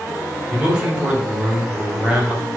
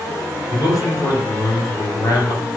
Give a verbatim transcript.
He motioned toward the room where the grandma